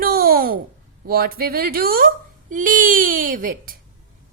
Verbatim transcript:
No. What we will do? Leave it.